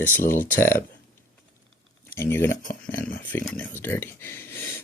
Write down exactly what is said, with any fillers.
this little tab, and you're gonna, oh man, my fingernail's dirty.